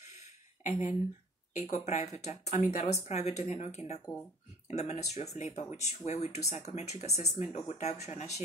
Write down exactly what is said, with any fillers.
and then I go private. I mean, that was private, and then okay, I go in the Ministry of Labor, which where we do psychometric assessment or